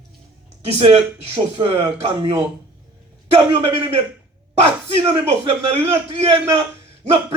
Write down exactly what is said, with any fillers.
qui c'est chauffeur camion. Camion, mais bien, mais parti dans mes beaux frères, rentrer dans